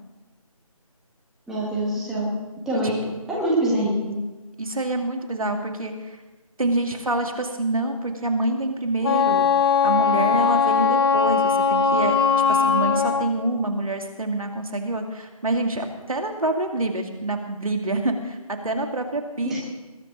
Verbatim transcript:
Meu Deus do céu. E, Então, tipo, e é muito bizarrinho. isso aí é muito bizarro, porque tem gente que fala, tipo assim: "Não, porque a mãe vem primeiro, a mulher ela veio depois, você tem que eh, tipo assim, mãe só tem uma, mulher se terminar consegue outra". Mas gente, até na própria Bíblia, na Bíblia, até na própria Bíblia